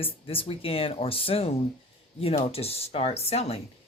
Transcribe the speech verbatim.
this, this weekend or soon, you know, to start selling.